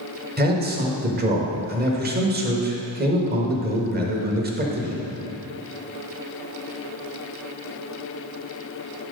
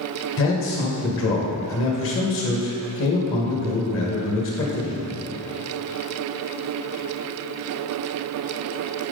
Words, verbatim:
Tad stopped the draw, and after some search, came upon the gold rather unexpectedly.